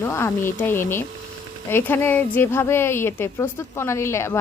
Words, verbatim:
আমি এটা এনে এখানে যেভাবে ইয়েতে প্রস্তুত প্রণালী